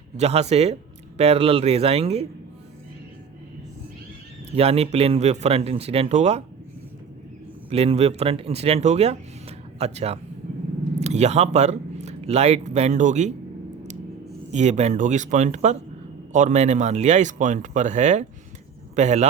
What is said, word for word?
जहाँ से parallel raise आएंगे, यानी प्लेन वेव फ्रंट इंसिडेंट होगा। प्लेन वेव फ्रंट इंसिडेंट हो गया। अच्छा, यहाँ पर लाइट बेंड होगी, ये बेंड होगी इस पॉइंट पर, और मैंने मान लिया इस पॉइंट पर है पहला